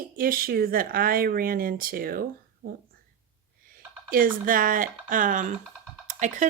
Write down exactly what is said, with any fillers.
issue that I ran into is that um, I couldn't